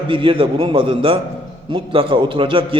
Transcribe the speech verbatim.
bir yerde bulunmadığında mutlaka oturacak yer